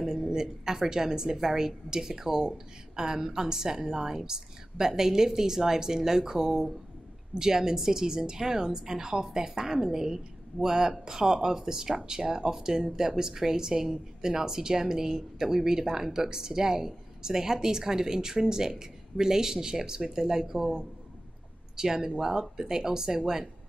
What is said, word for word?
And Afro-Germans live very difficult, um, uncertain lives. But they live these lives in local German cities and towns, and half their family were part of the structure often that was creating the Nazi Germany that we read about in books today. So they had these kind of intrinsic relationships with the local German world, but they also weren't